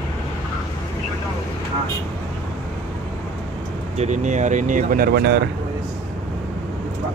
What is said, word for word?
Jadi ini hari ini benar-benar